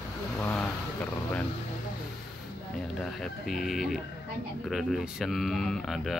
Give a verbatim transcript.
Wah, keren. Ini ada happy graduation, ada